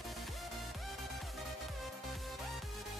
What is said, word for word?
(no speech)